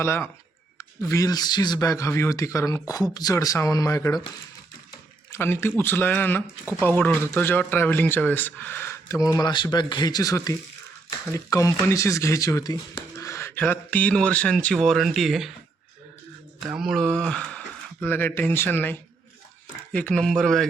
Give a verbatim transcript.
मला व्हील्सचीच बॅग हवी होती, कारण खूप जड सामान माझ्याकडं आणि ती उचलायला ना खूप अवघड होतं तर जेव्हा ट्रॅव्हलिंगच्या वेळेस, त्यामुळे मला अशी बॅग घ्यायचीच होती आणि कंपनीचीच घ्यायची होती. ह्याला तीन वर्षांची वॉरंटी आहे, त्यामुळं आपल्याला काही टेन्शन नाही. एक नंबर बॅग.